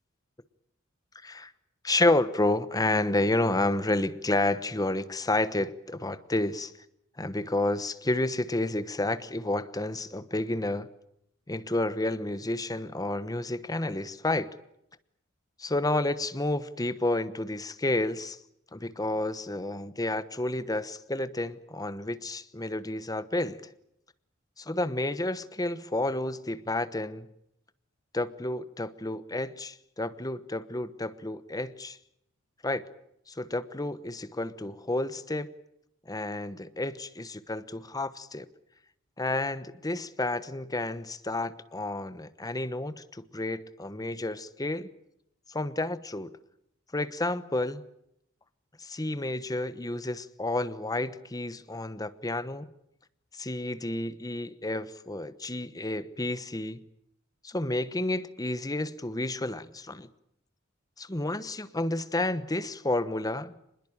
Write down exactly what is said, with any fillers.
Sure, bro. And uh, you know, I'm really glad you are excited about this uh, because curiosity is exactly what turns a beginner into a real musician or music analyst, right? So now let's move deeper into the scales because uh, they are truly the skeleton on which melodies are built. So the major scale follows the pattern W W H, W W W H, right? So W is equal to whole step and H is equal to half step. And this pattern can start on any note to create a major scale from that root. For example, C major uses all white keys on the piano, C, D, E, F, uh, G, A, B, C, so making it easiest to visualize, right? So once you understand this formula,